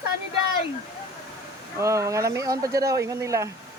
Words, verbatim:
Sunny day. Oh, mga lamion pa dyan daw, ingon nila.